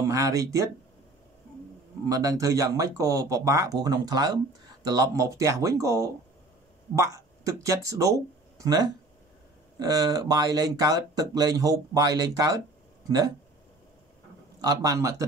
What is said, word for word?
hà ri tiết mà đang thời gian mấy cô bỏ bá phụ nông thám từ lọc một tia với cô bạ thực chất đố nè bài lên cao tức lên hộp bài lên cao nè ở bàn mà